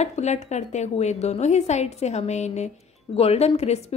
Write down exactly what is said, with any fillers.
पलट करते हुए दोनों ही साइड से हमें इन्हें गोल्डन क्रिस्पी